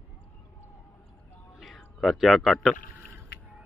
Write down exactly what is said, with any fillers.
ਖਰਚਾ ਘੱਟ